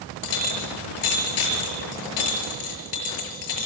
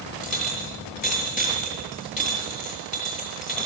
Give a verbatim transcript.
(no speech)